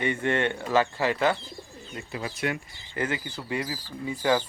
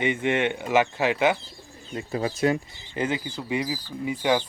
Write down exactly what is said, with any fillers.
এই যে লাক্ষা, এটা দেখতে পাচ্ছেন, এই যে কিছু বেবি নিচে আছে।